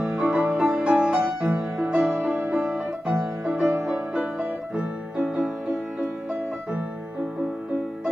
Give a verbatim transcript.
(no speech)